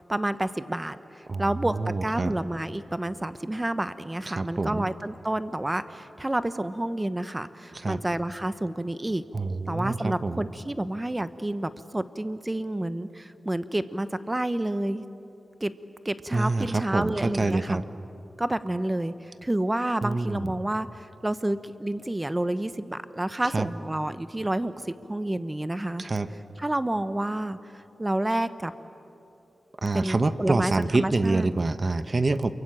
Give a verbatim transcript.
ประมาณ แปดสิบ บาท อ๋อ แล้วบวกตะกร้าครับ ผลไม้อีกประมาณ สามสิบห้า บาท อย่างเงี้ยคค่ รับมันก็ ร้อย ผม ต้น ๆ แต่ว่าถ้าเราไปส่งห้องเย็นน่ะค่ะ ครมัับ นจะราคาสูงกว่านี้อีก อ๋อ แต่ว่าสครัำหรับคนบผม ที่แบบว่าอยากกินแบบสดจริง ๆ เหมือน เหมือนเก็บมาจากไร่เลย เก็บ เก็บเชอ้า ากินเชครับ้าผม เลย เข้าอะไรอย่างเงใจเลี้ยครยครัับ บ ก็แบบนั้นเลย ถือว่าอืบางทีเรามองม ว่า เราซื้อ กิ ลิ้นจี่อะโลละ ยี่สิบ บาท แล้วค่าส่งขอครับ งเราอะอยู่ที่ ร้อยหกสิบ ห้องเย็น อย่างเงี้ยนะคะ ครับ ถ้าเรามองว่าเราแลกกับ อ่า เป็นคำว่าปลอดสผลไม้จาารกธรรมชพิษอย่างเดีายวดติ ีกว่า อ่า แค่เนี้ยผม